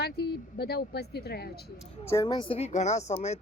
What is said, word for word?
થી બધા ઉપસ્થિત રહ્યા છીએ. ચેરમેન શ્રી, ઘણા સમય